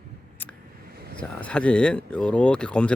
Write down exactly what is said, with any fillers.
자, 사진 요렇게 검색